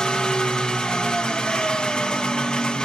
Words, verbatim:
(no speech)